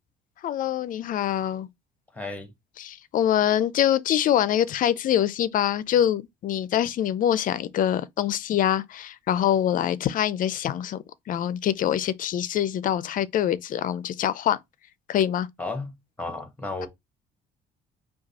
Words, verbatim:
Hello，你好，嗨，我们就继续玩那个猜字游戏吧。就你在心里默想一个东西啊，然后我来猜你在想什么，然后你可以给我一些提示，一直到我猜对为止，然后我们就交换，可以吗？好啊，好啊，好啊那我